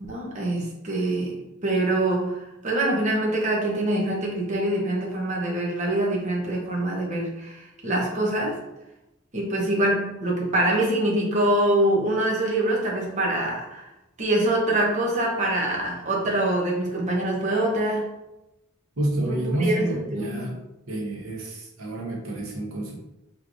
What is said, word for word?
¿no? Este, pero, pues bueno, finalmente cada quien tiene diferente criterio, diferente forma de ver la vida, diferente forma de ver las cosas. Y pues igual lo que para mí significó uno de esos libros, tal vez para ti es otra cosa, para otro de mis compañeros fue otra. Justo, y No no pudiera solo sentirlo. ya, eh, es ahora me parece un consumo.